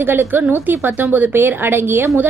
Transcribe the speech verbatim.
களுக்கு நூத்தி பத்தொன்பது பேர் அடங்கிய முதல்